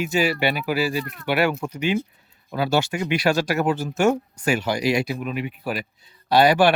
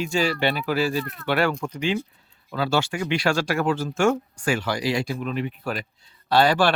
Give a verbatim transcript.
এই যে ব্যানে করে যে বিক্রি করে এবং প্রতিদিন ওনার দশ থেকে বিশ হাজার টাকা পর্যন্ত সেল হয় এই আইটেমগুলো উনি বিক্রি করে। এবার